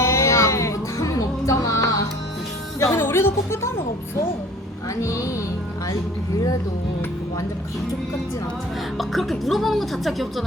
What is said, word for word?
야, 풋풋함은 없잖아. 야, 근데 우리도 풋풋함은 없어. 아니, 아니 그래도 완전 가족 같진 않잖아. 막 그렇게 물어보는 것 자체가 귀엽잖아.